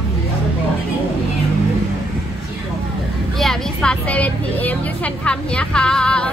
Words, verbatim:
Yeah, we start seven p m You can come here, Carl.